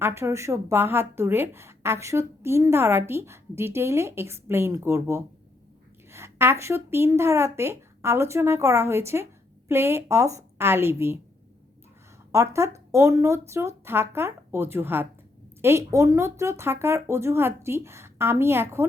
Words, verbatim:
আঠারোশো বাহাত্তরের একশো তিন ধারাটি ডিটেইলে এক্সপ্লেইন করব। একশো তিন ধারাতে আলোচনা করা হয়েছে প্লে অফ অ্যালিবি, অর্থাৎ অন্যত্র থাকার অজুহাত। এই অন্যত্র থাকার অজুহাতটি আমি এখন